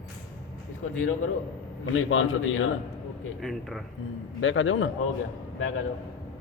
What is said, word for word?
इसको जीरो करो, नहीं पाँच सौ चाहिए ना। ओके एंटर, बैक आ जाओ ना, हो गया बैक आ जाओ।